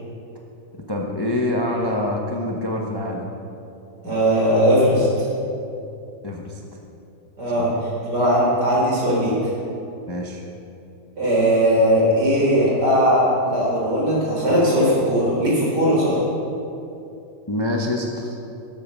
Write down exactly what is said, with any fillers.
طب ايه اعلى قمة جبل في العالم؟ آه ايفرست. ايفرست. اه. صح. طب انا عن- عندي سؤال ليك. ماشي. آه ايه أع... لا هو انا اقول لك هسألك سؤال في الكورة، ليك في الكورة صح؟ ماشي اسأل.